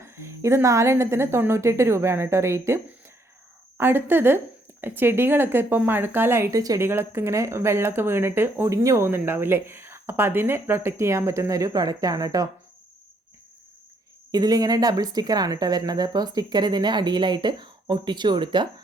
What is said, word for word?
ഇത് നാലെണ്ണത്തിന് തൊണ്ണൂറ്റെട്ട് രൂപയാണ് കേട്ടോ റേറ്റ്. അടുത്തത് ചെടികളൊക്കെ ഇപ്പം മഴക്കാലമായിട്ട് ചെടികളൊക്കെ ഇങ്ങനെ വെള്ളമൊക്കെ വീണിട്ട് ഒടിഞ്ഞു പോകുന്നുണ്ടാവില്ലേ, അപ്പോൾ അതിനെ പ്രൊട്ടക്റ്റ് ചെയ്യാൻ പറ്റുന്ന ഒരു പ്രൊഡക്റ്റാണ് കേട്ടോ. ഇതിലിങ്ങനെ ഡബിൾ സ്റ്റിക്കറാണ് കേട്ടോ വരുന്നത്. അപ്പോൾ സ്റ്റിക്കർ ഇതിന് അടിയിലായിട്ട് ഒട്ടിച്ചു കൊടുക്കുക.